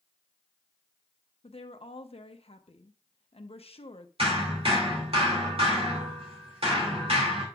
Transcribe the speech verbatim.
For they were all very happy and were sure